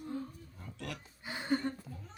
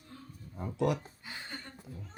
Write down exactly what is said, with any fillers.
Angkot.